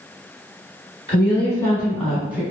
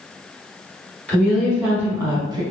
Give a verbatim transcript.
Amelia found him up,